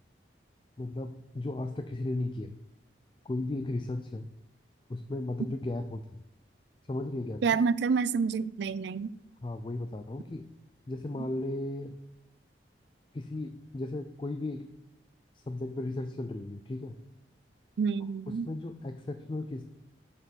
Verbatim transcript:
मतलब जो आज तक किसी ने नहीं किया। कोई भी एक रिसर्च है, उसमें मतलब जो गैप होता है, समझ रही है गैप क्या को? मतलब, मैं समझी नहीं नहीं। हाँ, वही बता रहा हूँ कि जैसे मान ले किसी, जैसे कोई भी सब्जेक्ट पे रिसर्च चल रही है, ठीक है? तो हम्म। उसमें जो एक्सेप्शनल केस